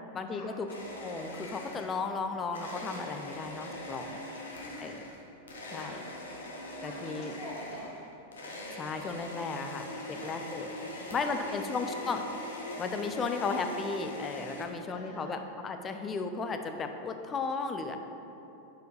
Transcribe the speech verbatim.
บางทีก็ทุกชั่วโมงคือเขาก็จะร้องร้องร้องแล้วเขาทำอะไรไม่ได้นอกจากร้องเออใช่แต่ทีใช่ช่วงแรกๆอะค่ะเด็กแรกเกิดไม่มันจะเป็นช่วงช่วงมันจะมีช่วงที่เขาแฮปปี้เออแล้วก็มีช่วงที่เขาแบบเขาอาจจะหิวเขาอาจจะแบบปวดท้องหรือ